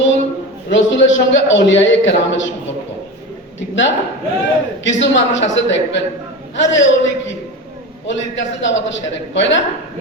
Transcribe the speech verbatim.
রসুলের সঙ্গে আউলিয়ায়ে কেরামের সম্পর্ক, ঠিক না? কিছু মানুষ আছে দেখবেন, আরে ওলি কি, ওলির কাছে যাওয়া তো শিরক, কয় না?